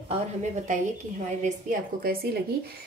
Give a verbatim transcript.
और हमें बताइए कि हमारी रेसिपी आपको कैसी लगी।